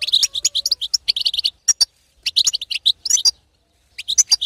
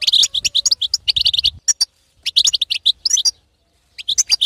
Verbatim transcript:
(no speech)